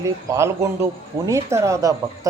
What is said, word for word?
ಪಾಲ್ಗೊಂಡು ಪುನೀತರಾದ ಭಕ್ತ